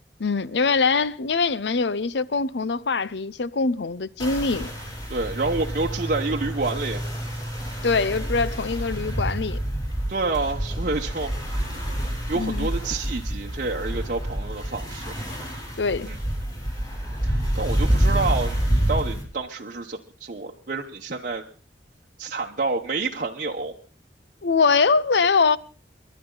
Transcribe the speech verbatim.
嗯，因为连因为你们有一些共同的话题，一些共同的经历嘛。对，然后我们又住在一个旅馆里。对，又住在同一个旅馆里。对啊，所以就有很多的契机，这也是一个交朋友的方式。对。但我就不知道你到底当时是怎么做的，为什么你现在惨到没朋友？我又没有。